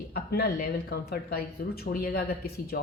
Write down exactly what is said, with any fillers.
अपना level comfort का ज़रूर छोड़िएगा। अगर किसी जॉब